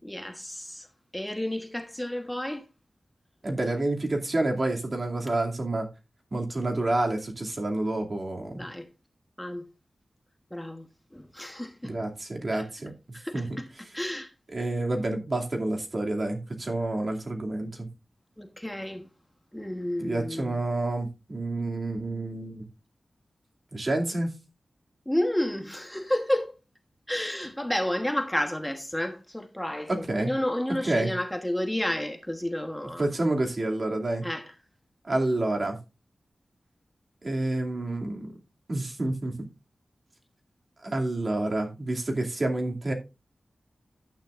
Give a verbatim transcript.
Yes. E riunificazione poi? E beh, la pianificazione poi è stata una cosa, insomma, molto naturale, è successa l'anno dopo. Dai, ah, bravo. Grazie, grazie. E va bene, basta con la storia, dai, facciamo un altro argomento. Ok. Ti Mm. piacciono mm, le scienze? Mm. Vabbè, oh, andiamo a caso adesso, eh? Surprise. Ok, Ognuno, ognuno ok, sceglie una categoria e così lo... facciamo così allora, dai. Eh. Allora, ehm, allora, visto che siamo in te...